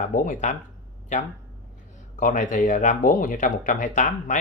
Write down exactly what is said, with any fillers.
bốn mươi tám chấm. Con này thì RAM bốn một trăm hai mươi tám, máy